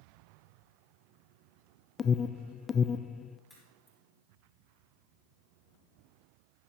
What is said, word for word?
(no speech)